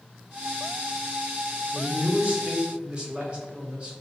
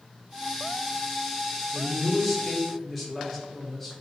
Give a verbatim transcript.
When you will speak this last promise,